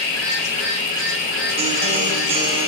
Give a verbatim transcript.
(no speech)